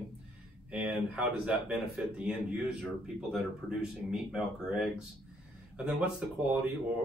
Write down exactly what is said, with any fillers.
and how does that benefit the end user, people that are producing meat, milk, or eggs? And then what's the quality or